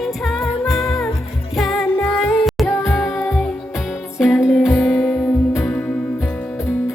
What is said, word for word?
เธอมากแค่ไหนโดยจะลืม